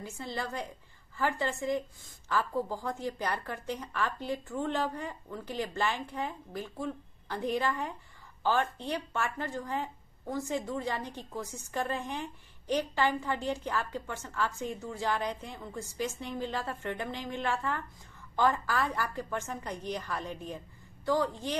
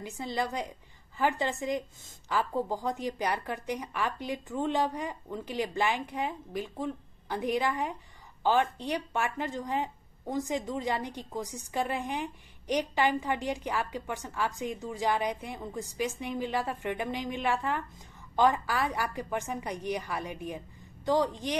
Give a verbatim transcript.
Unconditional love है, हर तरह से आपको बहुत ये प्यार करते हैं, आपके लिए ट्रू लव है, उनके लिए ब्लैंक है, बिल्कुल अंधेरा है। और ये पार्टनर जो है उनसे दूर जाने की कोशिश कर रहे हैं। एक टाइम था डियर कि आपके पर्सन आपसे ही दूर जा रहे थे, उनको स्पेस नहीं मिल रहा था, फ्रीडम नहीं मिल रहा था, और आज आपके पर्सन का ये हाल है डियर। तो ये